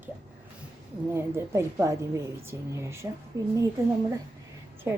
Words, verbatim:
ഇത് പരിപ്പ് ആദ്യം വേവിച്ചതിന് ശേഷം പിന്നെ ഇത് നമ്മൾ